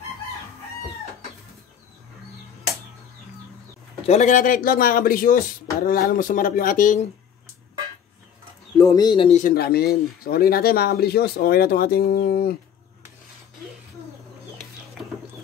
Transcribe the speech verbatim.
So, lagyan natin itlog mga kabalisius para lalo mas sumarap yung ating lomi na Nissin ramen. So, huliin natin mga kabalisius. Okay na itong ating